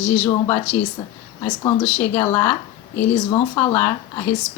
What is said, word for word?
de João Batista, mas quando chega lá, eles vão falar a respeito